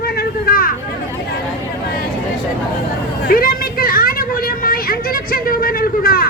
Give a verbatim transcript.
വിരമിക്കൽ ആനുകൂല്യമായി അഞ്ചു ലക്ഷം രൂപ നൽകുക.